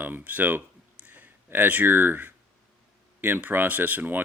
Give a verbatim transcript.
Um, so as you're in process and watching